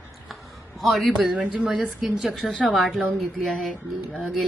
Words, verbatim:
Horrible, म्हणजे माझ्या स्किनची अक्षरशः वाट लावून घेतली आहे.